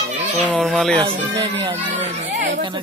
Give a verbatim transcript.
Normally আছে।